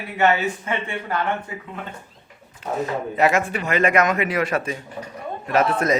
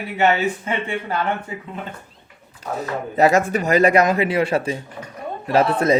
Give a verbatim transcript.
একা যদি ভয় লাগে আমাকে নিও সাথে রাতে চলে